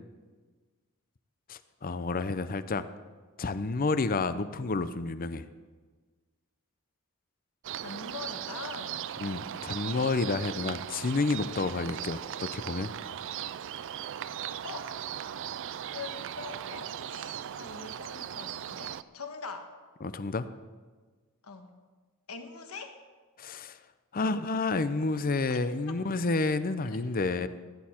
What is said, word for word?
어, 뭐라 해야 돼? 살짝 잔머리가 높은 걸로 좀 유명해. 음, 잔머리라 해야 되나? 지능이 높다고 봐야겠죠. 어떻게 보면. 정답. 어, 정답? 어. 앵무새? 아, 아, 앵무새. 앵무새는 아닌데.